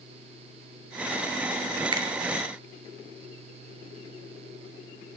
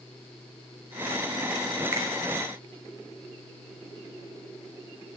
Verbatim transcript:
(no speech)